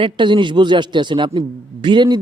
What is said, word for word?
একটা জিনিস বুঝে আসতে আছেন, আপনি বিরিয়ানি